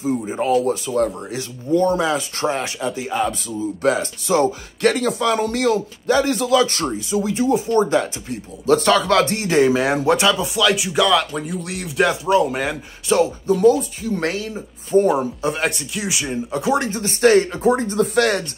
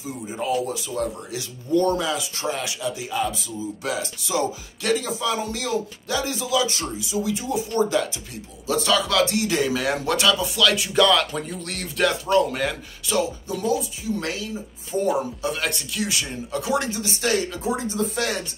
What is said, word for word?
food at all whatsoever. It's warm-ass trash at the absolute best. So getting a final meal, that is a luxury. So we do afford that to people. Let's talk about D-Day, man. What type of flight you got when you leave death row, man? So the most humane form of execution, according to the state, according to the feds,